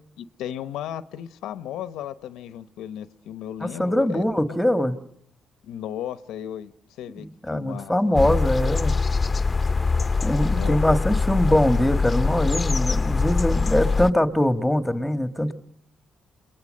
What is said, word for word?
E tem uma atriz famosa lá também junto com ele nesse filme, eu A Sandra lembro. É, Bullock, é, ué. nossa, eu, você vê que Ela é muito filmaço. famosa, é. Tem, tem bastante filme bom dele, cara. Não, ele, às vezes é, é tanto ator bom também, né? Tanto